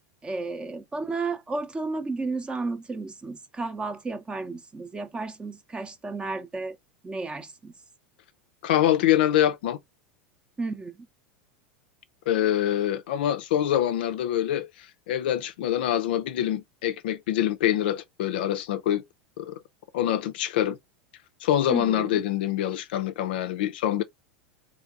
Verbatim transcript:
Eee, bana ortalama bir gününüzü anlatır mısınız? Kahvaltı yapar mısınız? Yaparsanız kaçta, nerede, ne yersiniz? Kahvaltı genelde yapmam. Hı hı. Ee, ama son zamanlarda böyle evden çıkmadan ağzıma bir dilim ekmek, bir dilim peynir atıp böyle arasına koyup e, onu atıp çıkarım. Son Hı hı. zamanlarda edindiğim bir alışkanlık ama yani bir son bir